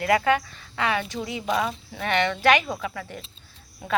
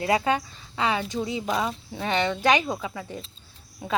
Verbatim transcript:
রাখা ঝুড়ি বা যাই হোক আপনাদের